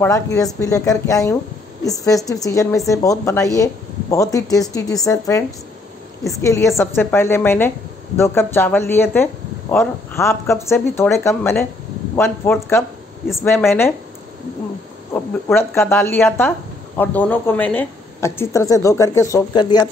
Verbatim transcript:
वड़ा की रेसिपी लेकर के आई हूँ। इस फेस्टिव सीजन में से बहुत बनाइए, बहुत ही टेस्टी डिश है फ्रेंड्स। इसके लिए सबसे पहले मैंने दो कप चावल लिए थे और हाफ कप से भी थोड़े कम मैंने वन फोर्थ कप इसमें मैंने उड़द का दाल लिया था और दोनों को मैंने अच्छी तरह से धो करके सोक कर दिया था।